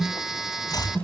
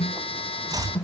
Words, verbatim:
(no speech)